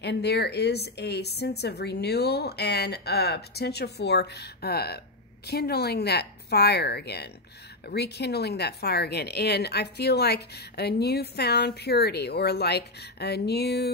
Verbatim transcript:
and there is a sense of renewal and uh, potential for uh, kindling that fire again, rekindling that fire again. And I feel like a newfound purity, or like a new